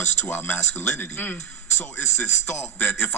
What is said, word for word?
to our masculinity. Mm. So it's this thought that if